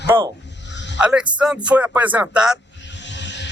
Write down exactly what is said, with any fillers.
Bom, Alexandre foi apresentado